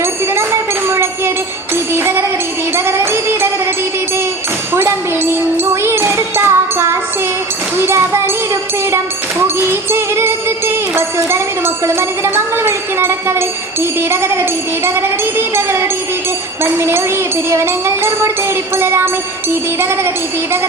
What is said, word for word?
പെരുമുഴക്കിയത് ഉടമ്പിൽ നിന്നുയിരെടുത്ത കാശേ ഉയരാവനിരുപ്പിടം പുകി ചേരുത്തി വസുതരമിരു മക്കളും അനുദിന മങ്ങൾ വഴിക്ക് നടക്കവരെ തീതീടകരക തീതീടകരക തീതീടകരക തീതീte വന്മിനെ ഒഴിയെ പിരിയവനങ്ങൾ നിർമ്മോട് തേടി പുലരാമേ തീതീടകരക തീതീടകര